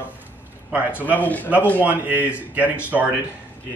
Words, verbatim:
All right, so level level one is getting started.